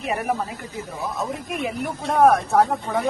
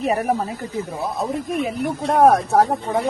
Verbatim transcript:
ಯಾರೆಲ್ಲ ಮನೆ ಕಟ್ಟಿದ್ರು ಅವರಿಗೆ ಎಲ್ಲೂ ಕೂಡ ಜಾಗ ಕೊಡಲ್ಲ